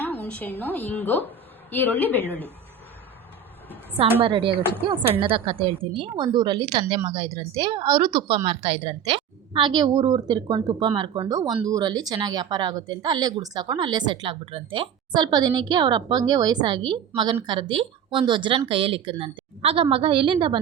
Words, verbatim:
ಹುಣಸೆಹಣ್ಣು, ಇಂಗು, ಈರುಳ್ಳಿ, ಬೆಳ್ಳುಳ್ಳಿ. ಸಾಂಬಾರು ರೆಡಿ ಆಗೋಷ್ಟಕ್ಕೆ ಸಣ್ಣದಾಗಿ ಕತೆ ಹೇಳ್ತೀನಿ. ಒಂದು ಊರಲ್ಲಿ ತಂದೆ ಮಗ ಇದ್ರಂತೆ. ಅವರು ತುಪ್ಪ ಮಾರ್ತಾ ಇದ್ರಂತೆ. ಹಾಗೆ ಊರು ಊರು ತಿರ್ಕೊಂಡು ತುಪ್ಪ ಮಾರ್ಕೊಂಡು ಒಂದು ಊರಲ್ಲಿ ಚೆನ್ನಾಗಿ ವ್ಯಾಪಾರ ಆಗುತ್ತೆ ಅಂತ ಅಲ್ಲೇ ಗುಡಿಸ್ಲಾಕೊಂಡು ಅಲ್ಲೇ ಸೆಟ್ಲ್ ಆಗ್ಬಿಟ್ರಂತೆ. ಸ್ವಲ್ಪ ದಿನಕ್ಕೆ ಅವ್ರ ಅಪ್ಪಂಗೆ ವಯಸ್ಸಾಗಿ ಮಗನ ಕರೆದಿ ಒಂದು ವಜ್ರನ ಕೈಯಲ್ಲಿ ಇಕ್ಕದಂತೆ. ಆಗ ಮಗ ಎಲ್ಲಿಂದ ಬಂದ